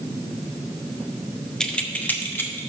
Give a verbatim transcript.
(no speech)